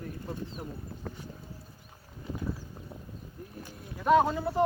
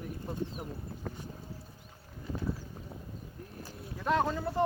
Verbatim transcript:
Ipabili ka mo. Kita ako na mo to.